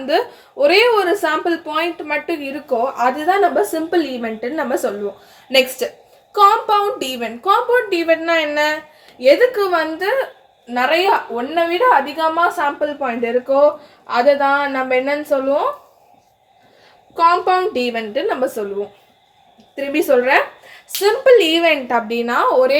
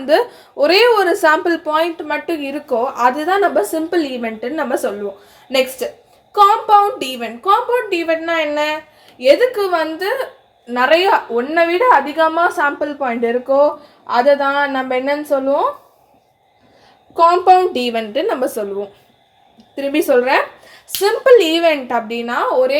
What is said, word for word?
வந்து ஒரே ஒரு சாம்பிள் பாயிண்ட் மட்டும் இருக்கோ அதுதான் நம்ம சிம்பிள் ஈவெண்ட்டுன்னு நம்ம சொல்லுவோம். Next compound event. காம்பவுண்ட் ஈவெண்ட்னா என்ன? எதுக்கு வந்து நிறையா ஒன்றை விட அதிகமாக சாம்பிள் பாயிண்ட் இருக்கோ அதை தான் நம்ம என்னன்னு சொல்லுவோம்? காம்பவுண்ட் ஈவெண்ட்டுன்னு நம்ம சொல்லுவோம். திரும்பி சொல்கிறேன், சிம்பிள் ஈவெண்ட் அப்படின்னா ஒரே